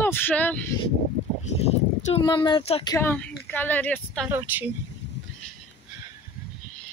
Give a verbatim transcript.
Dobrze, tu mamy taką galerię staroci.